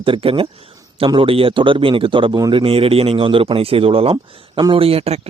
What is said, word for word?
எடுத்திருக்கேங்க. நம்மளுடைய தொடர்பு எனக்கு தொடர்பு கொண்டு நேரடியாக நீங்கள் வந்து விற்பனை செய்து கொள்ளலாம். நம்மளுடைய டிராக்டர்